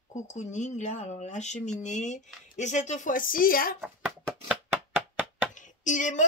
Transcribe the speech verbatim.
cocooning, là, alors la cheminée. Et cette fois-ci, hein, il est